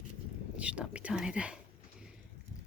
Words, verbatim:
Şuradan bir tane de